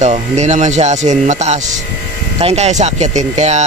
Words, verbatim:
to. Hindi naman siya as in mataas. Kayang-kaya siya akyatin. Kaya